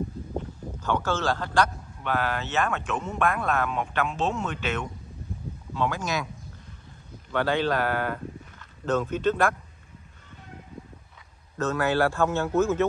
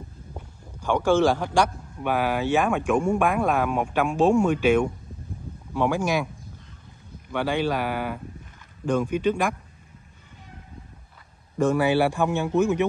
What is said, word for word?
thổ cư là hết đất và giá mà chủ muốn bán là một trăm bốn mươi triệu một mét ngang. Và đây là đường phía trước đất. Đường này là thông nhân cuối của chú.